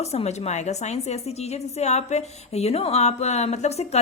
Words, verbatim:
समझ में आएगा। साइंस ऐसी चीज है जिसे आप यू नो आप मतलब उसे